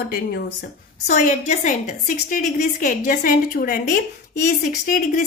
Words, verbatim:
Important news. So adjacent sixty డిగ్రీస్కి adjacent చూడండి, ఈ sixty degrees